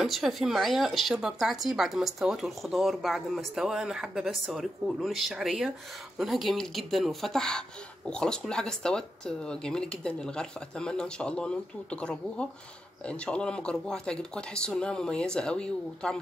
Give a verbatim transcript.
انتوا شايفين معايا الشوربه بتاعتي بعد ما استوت، والخضار بعد ما استوى. انا حابه بس اوريكم لون الشعريه، لونها جميل جدا وفتح، وخلاص كل حاجه استوت جميله جدا للغرف. اتمنى ان شاء الله ان انتوا تجربوها، ان شاء الله لما تجربوها هتعجبكم، هتحسوا انها مميزه قوي وطعم